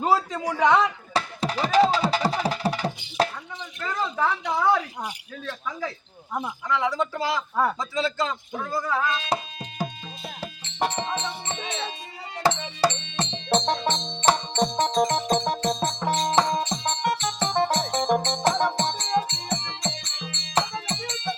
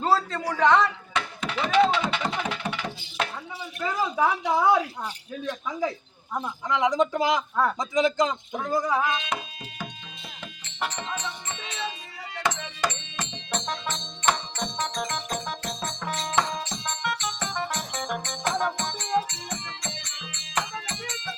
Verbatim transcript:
நூத்தி மூன்று ஆண் ஒரே ஒரு பெண்மணி. அண்ணவன் பேரும் காந்தாரி என்னுடைய தங்கை. ஆமா, ஆனால் அது மட்டுமா மற்ற விளக்கம்